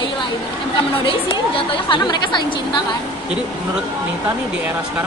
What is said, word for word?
eyeliner. Bukan menodai sih jatuhnya karena mereka saling cinta kan. Jadi menurut Nita nih di era sekarang